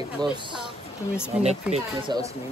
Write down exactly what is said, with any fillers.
Boss. Tumis pinapit. Na sa Osmin.